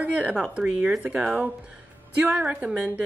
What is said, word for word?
Target about three years ago. Do I recommend it?